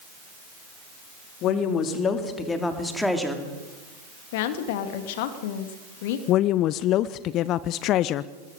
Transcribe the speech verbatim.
William was loath to give up his treasure. Round about are chalk hills. William was loath to give up his treasure.